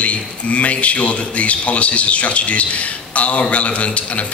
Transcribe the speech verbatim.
make sure that these policies and strategies are relevant and